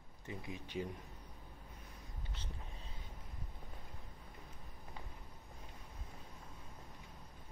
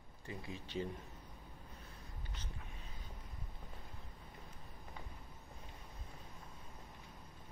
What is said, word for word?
Tinggi jin.